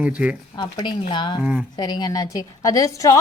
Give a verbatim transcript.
அப்படிங்களா? சரிங்க அண்ணாச்சி. அது ஸ்ட்ரா